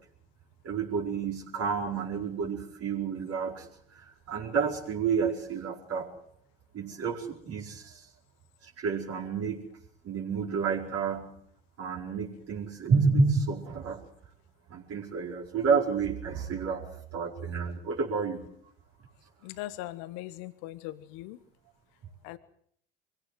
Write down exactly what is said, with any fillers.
Everybody is calm and everybody feel relaxed. And that's the way I see laughter. It helps to ease stress and make the mood lighter and make things a little bit softer and things like that. So that's the way I see laughter generally. What about you? That's an amazing point of view. I